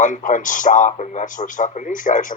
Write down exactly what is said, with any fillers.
one punch stop and that sort of stuff. And these guys, I